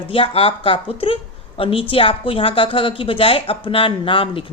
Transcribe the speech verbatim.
दिया आपका पुत्र और नीचे आपको यहाँ का ख की बजाय अपना नाम लिखना।